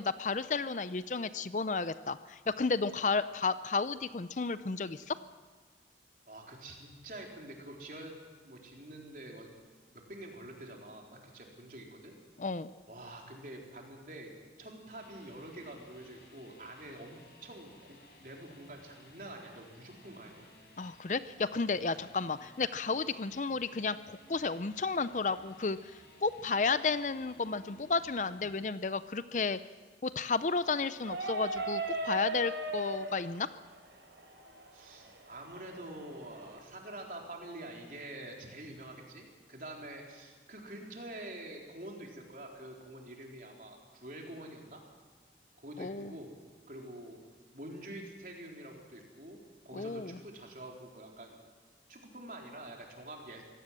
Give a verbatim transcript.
나 바르셀로나 일정에 집어넣어야겠다. 야 근데 너 가, 가, 가우디 건축물 본 적 있어? 와 그 진짜 예쁜데 그거 지어 뭐 짓는데 몇백 년 걸렸대잖아. 나 그 진짜 본 적 있거든. 어. 와 근데 봤는데 첨탑이 여러 개가 놓여져 있고 안에 엄청 내부 공간 장난 아니야. 너 무조건 봐야 돼. 아 그래? 야 근데 야 잠깐만. 근데 가우디 건축물이 그냥 곳곳에 엄청 많더라고. 그 꼭 봐야 되는 것만 좀 뽑아주면 안 돼? 왜냐면 내가 그렇게 뭐 다 보러 다닐 수는 없어가지고 꼭 봐야 될 거가 있나? 아무래도 사그라다 파밀리아 이게 제일 유명하겠지? 그 다음에 그 근처에 공원도 있을 거야. 그 공원 이름이 아마 구엘공원이었나? 거기도 있고 그리고 몬주익 스테디움이라는 것도 있고 거기서도 축구 자주 하고 뭐 약간 축구뿐만 아니라 약간 종합 예